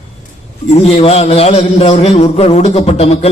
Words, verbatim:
இங்கே வாழுகின்றவர்கள் ஒடுக்கப்பட்ட மக்கள்